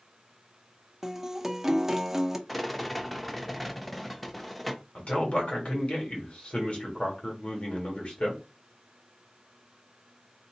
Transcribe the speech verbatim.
"I'll tell Buck I couldn't get you," said Mister Crocker, moving another step.